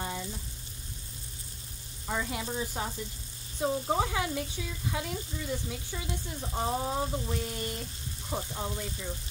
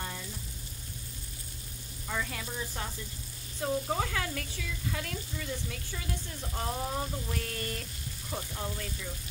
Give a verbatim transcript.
on our hamburger sausage. So go ahead, make sure you're cutting through this. Make sure this is all the way cooked, all the way through.